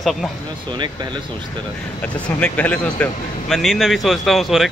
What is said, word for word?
सपना? मैं सोने के पहले सोचते रहता हूँ। अच्छा, सोने के पहले सोचते हो? मैं नींद में भी सोचता हूँ, सोने